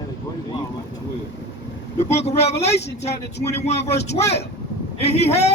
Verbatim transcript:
The book of Revelation, chapter twenty-one, verse twelve. And he had